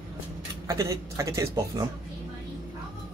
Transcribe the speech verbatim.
I could I could taste both of them.